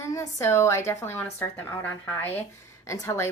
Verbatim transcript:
So I definitely want to start them out on high until I